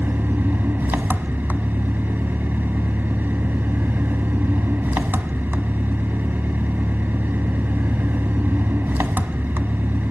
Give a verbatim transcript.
(no speech)